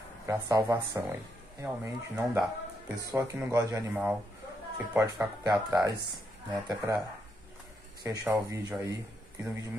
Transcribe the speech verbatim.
pra salvação aí. Realmente não dá. Pessoa que não gosta de animal, você pode ficar com o pé atrás, né? Até pra fechar o vídeo aí. Fiz um vídeo